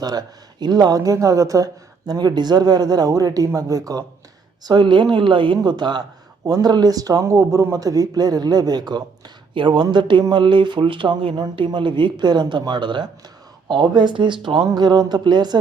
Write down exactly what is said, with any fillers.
ಇಲ್ಲ ಹಂಗೆ ಆಗುತ್ತೆ, ನನಗೆ ಡಿಸರ್ವ್ ಯಾರಿದ್ದಾರೆ ಅವರೇ ಟೀಮ್ ಆಗಬೇಕು. ಸೊ ಇಲ್ಲೇನು ಇಲ್ಲ, ಏನು ಗೊತ್ತಾ, ಒಂದರಲ್ಲಿ ಸ್ಟ್ರಾಂಗು ಒಬ್ಬರು ಮತ್ತು ವೀಕ್ ಪ್ಲೇಯರ್ ಇರಲೇಬೇಕು. ಒಂದು ಟೀಮಲ್ಲಿ ಫುಲ್ ಸ್ಟ್ರಾಂಗು ಇನ್ನೊಂದು ಟೀಮಲ್ಲಿ ವೀಕ್ ಪ್ಲೇಯರ್ ಅಂತ ಮಾಡಿದ್ರೆ ಆಬ್ವಿಯಸ್ಲಿ ಸ್ಟ್ರಾಂಗ್ ಇರೋವಂಥ ಪ್ಲೇಯರ್ಸೇ